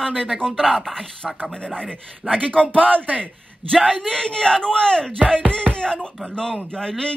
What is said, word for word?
Anda y te contrata. Ay, sácame del aire. Like y comparte. Yailin y Anuel. Yailin y Anuel. Perdón, Yailin.